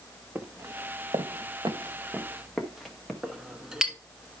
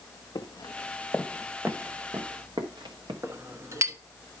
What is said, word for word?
(no speech)